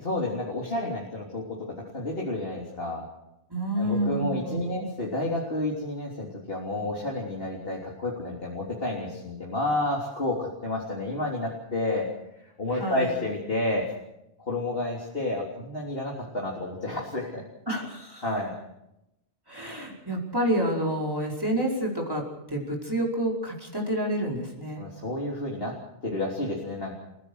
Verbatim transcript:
そうです。なんかおしゃれな人の投稿とかたくさん出てくるじゃないですか。う僕もいち、ーん。にねん生、大学いち、にねん生の時はもうおしゃれになりたい、かっこよくなりたい、モテたいの一心で、まあ、服を買ってましたね。今になって思い返してはい。みて、衣替えして、あ、こんなにいらなかったなとか思っちゃいます。はい。やっぱりあの、エスエヌエス とかって物欲をかき立てられるんですま、ね。そういう風になってるらしいですね、なん